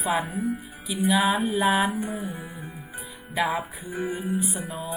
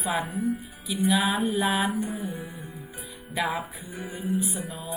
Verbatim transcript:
ฝันกินงานล้านหมื่นดาบคืนสนอ